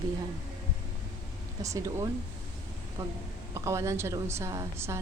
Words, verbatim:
Kasi doon, pag pakawalan siya doon sa sala,